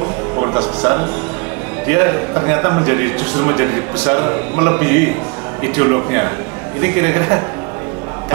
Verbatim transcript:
komunitas besar, dia ternyata menjadi justru menjadi besar melebihi ideolognya. Ini kira-kira